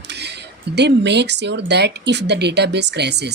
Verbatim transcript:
They make sure that if the database crashes,